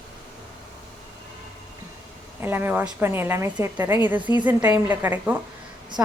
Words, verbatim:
எல்லாமே வாஷ் பண்ணி எல்லாமே சேர்த்துறேன். இது சீசன் டைமில் கிடைக்கும். ஸோ